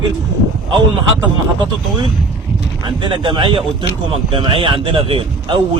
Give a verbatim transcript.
اول محطه في محطات الطويل عندنا الجمعيه، قلت لكم الجمعيه عندنا غير اول